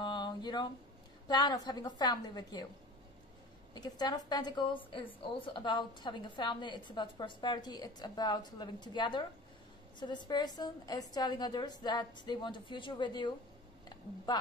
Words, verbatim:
uh, you know, plan of having a family with you. Because Ten of Pentacles is also about having a family. It's about prosperity. It's about living together. So this person is telling others that they want a future with you, but